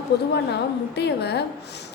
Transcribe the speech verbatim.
பொதுவாக நான் முட்டையை